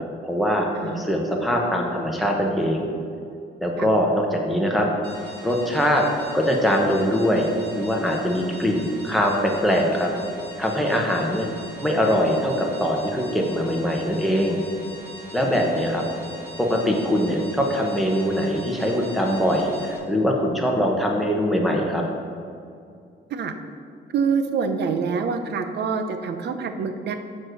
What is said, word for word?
เพราะว่ามันเสื่อมสภาพตามธรรมชาตินั่นเองแล้วก็นอกจากนี้นะครับรสชาติก็จะจางลงด้วยหรือว่าอาจจะมีกลิ่นคาวแปลกๆครับทำให้อาหารเนี่ยไม่อร่อยเท่ากับตอนที่เพิ่งเก็บมาใหม่ๆนั่นเองแล้วแบบนี้ครับปกติคุณเนี่ยชอบทำเมนูไหนที่ใช้หมึกดำบ่อยหรือว่าคุณชอบลองทำเมนูใหม่ๆครับค่ะคือส่วนใหญ่แล้วอะค่ะก็จะทำข้าวผัดหมึกดำ